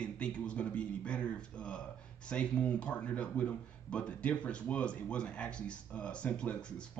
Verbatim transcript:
didn't think it was going to be any better if uh, SafeMoon partnered up with them, but the difference was it wasn't actually uh, Simplex's